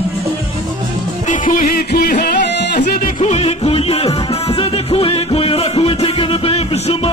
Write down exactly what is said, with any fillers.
كوي كوي ها زاد كوي كوي زاد كوي كوي راك وتقلبي بالشمال